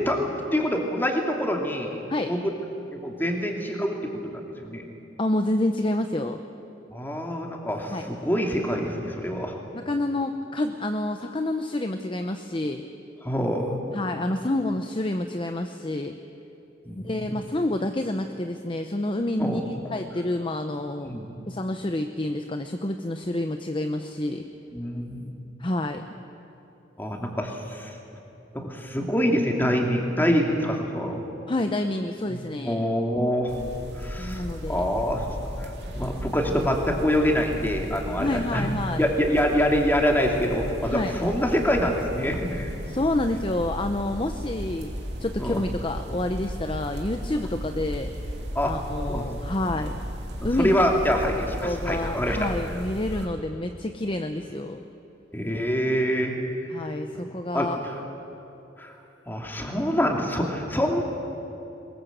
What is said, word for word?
たっていうことは同じところにはい。潜っても全然違うっていうことなんですよね。あ、もう全然違いますよ。ああ、なんかはい。すごい世界ですね、それは。魚のかあの、魚の種類も違いますし、ははい、あの、サンゴの種類も違いますし、で、まあ、サンゴだけじゃなくてですね、その海あ。に生えてる、まあ、あうの、ん。餌の種類っていうんですかね、植物の種類も違いますし、うん。はい。あ、なんかす、なんかすごいですね、ダイビング、ダイビングですか、そこはい、ダイビング、そうですは。ね。おなのー、で、ああ、まあ、僕はちょっと全く泳げないんで、あの、あれはいなんはいはや、や、や、やれ、やらないですけど、まあ、い。でもはい。そんな世界なんですね。そうなんですよ。あの、もし、ちょっと興味とうん。かおありでしたら、YouTube とかで、ああ、の、うはい、ん。それ海のは、じゃあ拝見します。はい、わかりました。はい、見れるので、めっちゃ綺麗なんですよ。えはい、そこえが、あ、あ、そうなんです。そ、そん